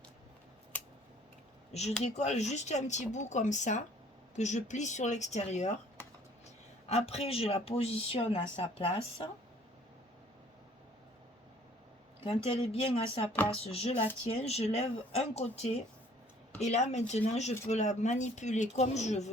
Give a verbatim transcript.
je décolle juste un petit bout comme ça, que je plie sur l'extérieur. Après, je la positionne à sa place. Quand elle est bien à sa place, je la tiens, je lève un côté. Et là, maintenant, je peux la manipuler comme je veux.